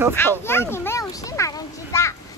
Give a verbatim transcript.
哎呀，你们有新买的知道，